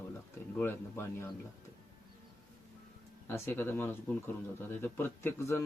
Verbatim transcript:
लागतं, डोळ्यातनं पाणी आणावं लागतं. असं एखादा माणूस गुण करून जातो. आता इथं प्रत्येक जण